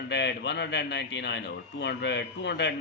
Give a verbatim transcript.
one hundred, one hundred ninety-nine or two hundred, two hundred